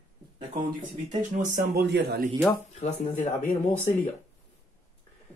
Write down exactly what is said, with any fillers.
لا كوندكتيفيتي شنو السامبول ديالها اللي هي خلاص ندير العربيه الموصليه.